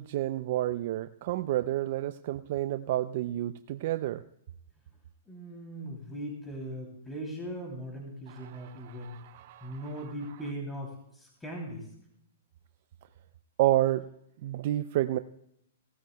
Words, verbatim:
Gen warrior. Come, brother, let us complain about the youth together. Mm, with uh, pleasure, modern kids do not even know the pain of scan disk. Or defragment.